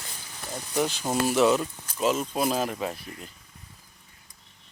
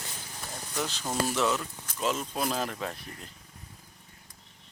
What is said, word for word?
এত সুন্দর কল্পনার বাহিরে।